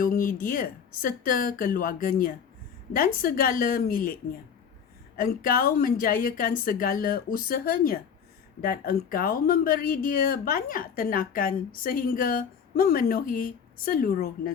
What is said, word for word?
melindungi dia serta keluarganya dan segala miliknya. Engkau menjayakan segala usahanya dan engkau memberi dia banyak ternakan sehingga memenuhi seluruh negeri.